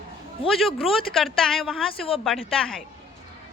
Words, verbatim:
वो जो ग्रोथ करता है वहाँ से वो बढ़ता है।